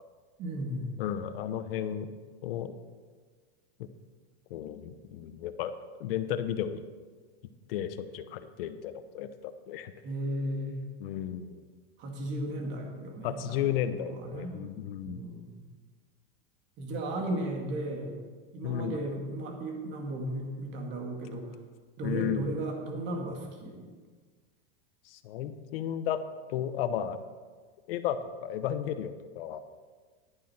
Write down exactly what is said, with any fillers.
うん。うん、あの辺を、こう、うんやっぱ、レンタルビデオに行って、しょっちゅう借りて、みたいなことをやってたんで。えー、うん。はちじゅうねんだいよね、80年あの頃代のね。うはね。ん。うん。じゃあ、アニメで、今まで、うん。まあ、い何本見見たんだろうけど、うどれ、どれん。が、どんなのが好き？最近だと、あ、まあ、エヴァとか、エヴァンゲリオンとかは、